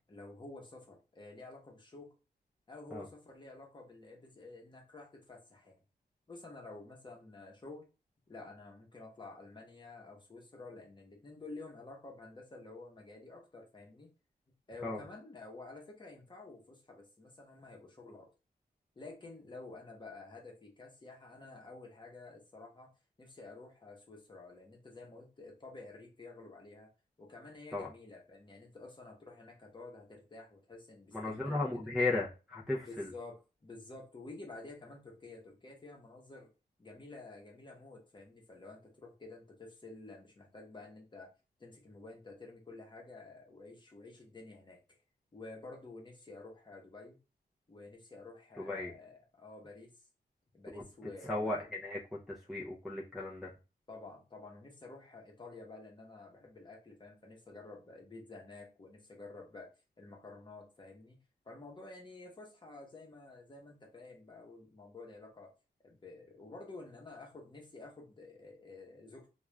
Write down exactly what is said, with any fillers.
لو هو سفر آه، ليه علاقة بالشغل، أو هو اه. سفر ليه علاقة بال... بس... آه، إنك رايح تتفسح يعني. بص أنا لو مثلا شغل، لا أنا ممكن أطلع ألمانيا أو سويسرا، لأن الاتنين دول ليهم علاقة بهندسة اللي هو مجالي أكتر، فاهمني؟ آه، اه. وكمان آه، وعلى فكرة ينفعوا فسحة، بس مثلا هم هيبقوا شغل أكتر. لكن لو انا بقى هدفي كسياحة، انا اول حاجة الصراحة نفسي اروح سويسرا، لان انت زي ما قلت الطابع الريفي يغلب عليها، وكمان هي طبعا. جميلة، فاهم يعني؟ انت اصلا هتروح هناك هتقعد هترتاح وتحس ان مناظرها باستجمام كده. مبهرة هتفصل. بالظبط بالظبط، ويجي بعديها كمان تركيا. تركيا فيها مناظر جميلة جميلة موت، فاهمني؟ فلو انت تروح كده انت تفصل، مش محتاج بقى ان انت تمسك الموبايل، انت ترمي كل حاجة وعيش وعيش الدنيا هناك. وبرضو نفسي اروح دبي، ونفسي اروح دبي. اه آه، باريس. باريس و... وتتسوق و... هناك والتسويق وكل الكلام ده. طبعا طبعا، ونفسي اروح ايطاليا بقى، لان انا بحب الاكل، فاهم؟ فنفسي اجرب البيتزا هناك، ونفسي اجرب المكرونات، فاهمني؟ فالموضوع يعني فسحه زي ما زي ما انت فاهم بقى، والموضوع له علاقه ب... وبرضه ان انا اخد نفسي اخد آه، آه، زوجتي